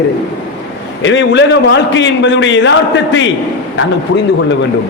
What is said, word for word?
எனவே உலக வாழ்க்கை என்பதுடைய யதார்த்தத்தை நாங்கள் புரிந்து கொள்ள வேண்டும்.